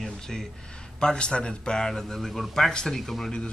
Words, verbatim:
and say Pakistan is bad, and then they go to Pakistani community.